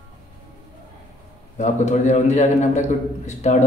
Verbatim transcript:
तो आपको थोड़ी देर अंदर जाकर नाम स्टार्ट